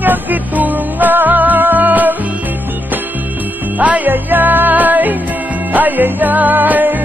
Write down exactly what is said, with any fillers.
yang kitulungan. Ay, ay, ay, ay, ay, ay.